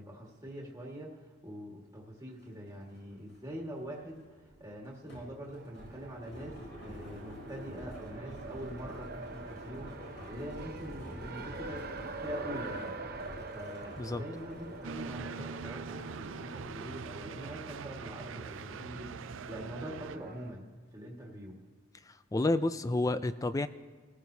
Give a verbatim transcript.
يبقى خاصيه شويه وتفاصيل كده. يعني ازاي لو واحد آه نفس الموضوع برضه احنا بنتكلم على ناس آه مبتدئه او ناس اول مره في التصوير اللي هي ناس كده فيها اولى بالظبط. يعني الموضوع التصوير عموما في الانترفيو والله بص هو الطبيعي